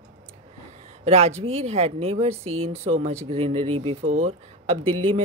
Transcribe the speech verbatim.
Rajveer had never seen so much greenery before. अब दिल्ली में